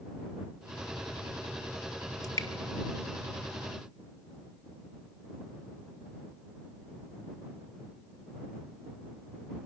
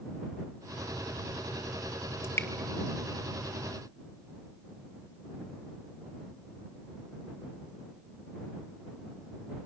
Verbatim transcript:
(no speech)